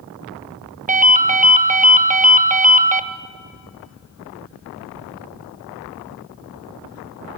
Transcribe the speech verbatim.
(no speech)